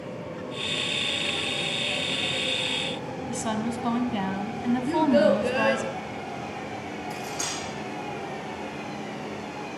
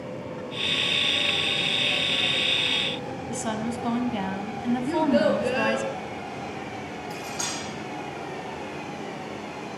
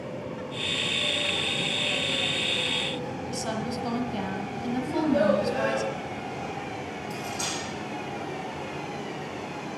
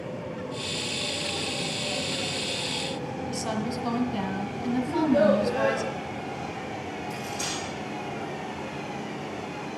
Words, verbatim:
The sun was going down, and the full moon was rising.